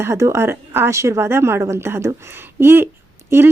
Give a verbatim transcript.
ಅದು ಆಶೀರ್ವಾದ ಮಾಡುವಂತಹದ್ದು. ಈ